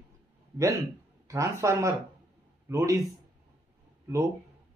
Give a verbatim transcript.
When transformer load is low,